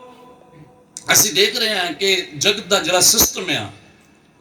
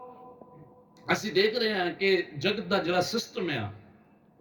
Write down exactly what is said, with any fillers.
ਅਸੀਂ ਦੇਖ ਰਹੇ ਹਾਂ ਕਿ ਜਗਤ ਦਾ ਜਿਹੜਾ ਸਿਸਟਮ ਆ